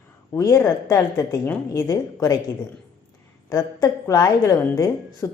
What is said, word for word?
உயர் இரத்த அழுத்தத்தையும் இது குறைக்குது. இரத்த குழாய்களை வந்து சுத்